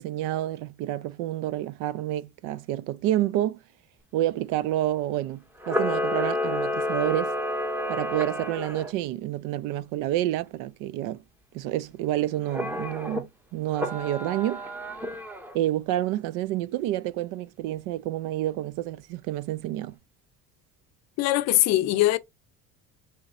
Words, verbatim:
enseñado de respirar profundo, relajarme cada cierto tiempo. Voy a aplicarlo, bueno, casi me voy a comprar aromatizadores para poder hacerlo en la noche y no tener problemas con la vela, para que ya, eso, eso igual eso no, no, no hace mayor daño. Eh, buscar algunas canciones en YouTube y ya te cuento mi experiencia de cómo me ha ido con estos ejercicios que me has enseñado. Claro que sí, y yo he